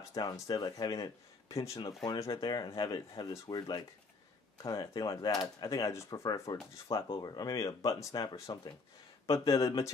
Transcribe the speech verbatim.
down instead of like having it pinch in the corners right there and have it have this weird like kind of thing like that. I think I just prefer for it to just flap over, or maybe a button snap or something. But the, the material